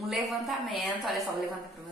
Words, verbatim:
um levantamento, olha só, vou levantar pra